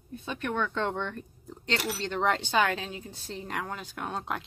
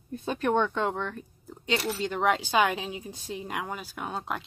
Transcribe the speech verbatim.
You flip your work over, it will be the right side, and you can see now what it's going to look like.